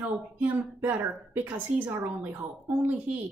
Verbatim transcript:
know him better because he's our only hope. Only he